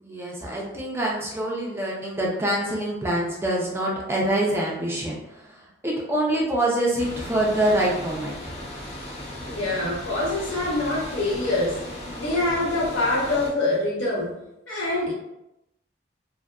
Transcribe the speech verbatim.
Yes, I think I'm slowly learning that canceling plans does not erase ambition. It only pauses it for the right moment. Yeah, causes are not failures. They are the part of uh, rhythm. And